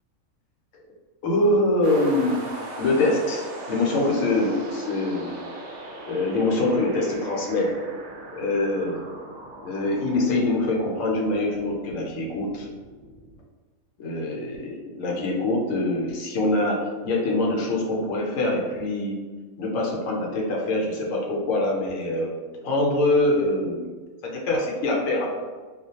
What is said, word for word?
Hem, le test, l'émotion que ce ce, heu, l'émotion que le test transmet, heu heu, il essaye de nous faire comprendre d'une manière ou d'une autre que la vie est courte. Heu, la vie est courte, heu, si on a il y a tellement de choses qu'on pourrait faire et puis ne pas se prendre la tête à faire je ne sais pas trop quoi là, mais heu, prendre, heu, c'est-à-dire faire ce qu'il y a à faire.